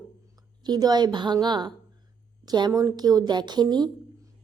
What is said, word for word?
হৃদয় ভাঙা যেমন কেউ দেখেনি